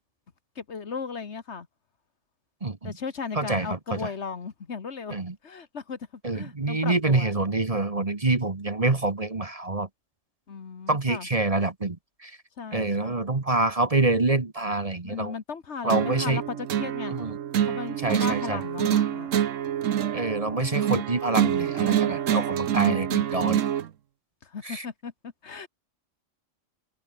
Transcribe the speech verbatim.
เก็บอืดลูก อะไรอย่างเงี้ยค่ะ อืจะม เชี่ยวชาญๆ ใเนการเอาข้าใจครับ เกขระ้าบใจ วยลอง อย่างรวดเร็ว เออ เราจะเออ ตน้ีอ่ นี่เปงปรับต็ันว เหตุผลดี เหตุผลหนึ่งที่ผมยังไม่พร้อมเลี้ยงหมา เพราะแบบอืม ต้อง เทค่กะ แคร์ ระดับหนึ่ง ใเออ แลช้ว่ เราต้องพาเขาไปเดินเล่น พาอะไรอย่างเงมีั้น ย เรา มันต้องพา เรเราาไม่พไม่ใาช่ แล้วเขาจะเครียดไง อือฮึ เขาเป็น ใชเขาบ้าพล่ ังๆ ๆ เนาะหมาอะ เออ เราไม่ใช่คนที่พลังเหลืออะไรขนาดนั้น ออกกำลังกายอะไรติดดอย